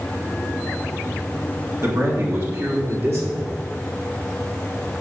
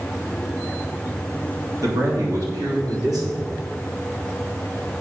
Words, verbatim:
The brandy was purely medicinal.